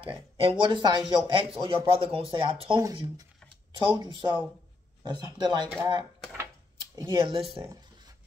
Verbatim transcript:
And what is signs your ex or your brother gonna say, I told you. Told you so. Or something like that. Yeah, listen.